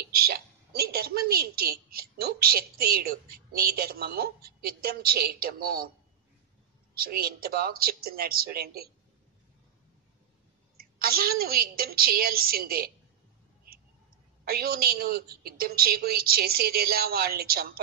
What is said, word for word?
దీక్ష. నీ ధర్మం ఏంటి? నువ్వు క్షత్రియుడు, నీ ధర్మము యుద్ధం చేయటము. చూడు ఎంత బాగా చెప్తున్నాడు చూడండి. అలా నువ్వు యుద్ధం చేయాల్సిందే. అయ్యో నేను యుద్ధం చేయబోయి చేసేదేలా, వాళ్ళని చంప